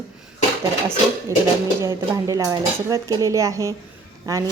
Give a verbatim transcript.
तर असं इकडं मी जे आहे ते भांडे लावायला सुरुवात केलेली आहे आणि